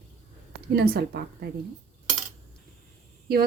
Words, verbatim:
ಇನ್ನೊಂದು ಸ್ವಲ್ಪ ಹಾಕ್ತಾಯಿದ್ದೀನಿ. ಇವಾಗ